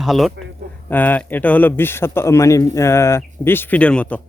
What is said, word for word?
হালট, এটা হলো বিশ শত মানে বিশ ফিটের মতো।